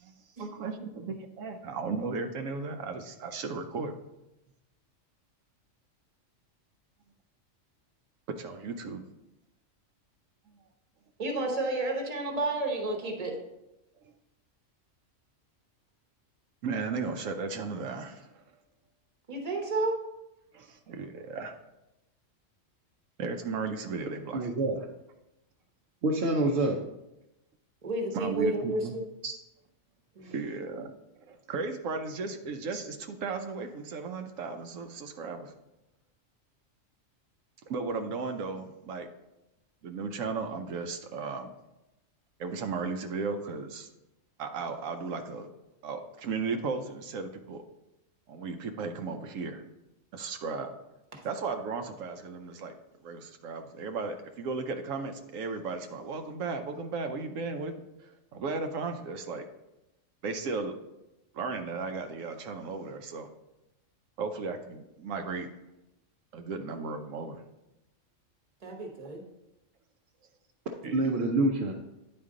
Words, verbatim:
What questions are being asked? I don't know everything that was there. I just, I should have recorded. Put you on YouTube. You gonna sell your other channel, Bob, or you gonna keep it? Man, they gonna shut that channel down. You think so? Yeah. Every time I release a video, they block it. What channel was that? We the people. Yeah. Crazy part is just it's just it's two thousand away from seven hundred thousand subscribers. But what I'm doing though, like the new channel, I'm just um, every time I release a video, because I'll I'll do like a, a community post and tell people on we people hey come over here and subscribe. That's why I've grown so fast, because I'm just like regular subscribers. Everybody, if you go look at the comments, everybody's like, welcome back, welcome back, where you been? What? I'm glad I found you. It's like they still learning that I got the uh, channel over there, so hopefully I can migrate a good number of them over. That'd be good. The name of the new channel?